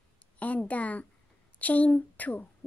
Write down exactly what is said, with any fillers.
and uh, chain two,